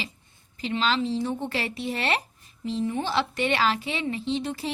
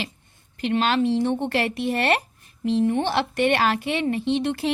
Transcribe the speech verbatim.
फिर माँ मीनू को कहती है, मीनू अब तेरे आंखें नहीं दुखे